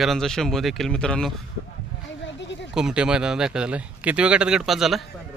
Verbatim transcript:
करांचा शंभू देखील मित्रांनो कुमटे मैदानात दाखल झालाय. किती वेळ गटात गट पास झाला?